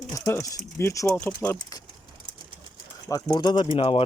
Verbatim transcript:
Bir çuval topladık. Bak burada da bina var.